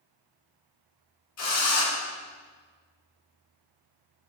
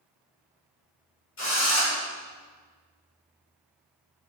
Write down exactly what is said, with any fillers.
(no speech)